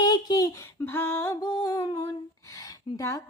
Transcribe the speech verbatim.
কি ভাবো মন ডাক